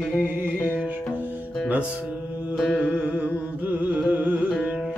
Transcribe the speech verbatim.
nasıldır?